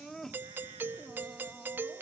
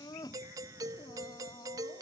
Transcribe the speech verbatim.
(no speech)